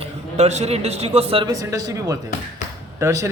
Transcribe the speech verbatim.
Tertiary industry को service industry भी बोलते हैं। टर्शियरी